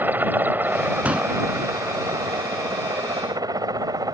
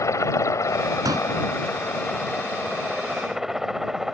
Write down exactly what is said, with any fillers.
(no speech)